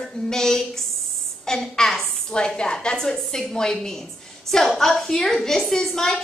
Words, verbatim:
makes an S like that. That's what sigmoid means. So up here, this is my